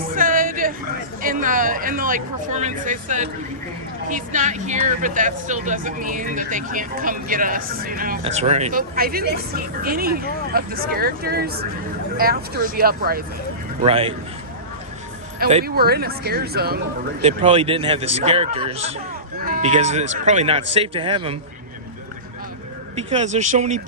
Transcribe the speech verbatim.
Said in the in the like performance, they said he's not here, but that still doesn't mean that they can't come get us, you know. That's right. But I didn't see any of the characters after the uprising. Right. And they, we were in a scare zone. They probably didn't have the characters because it's probably not safe to have them because there's so many people.